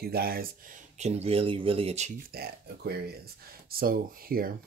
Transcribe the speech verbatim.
You guys can really, really achieve that, Aquarius. So here,